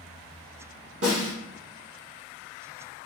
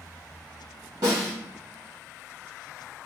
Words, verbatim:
(no speech)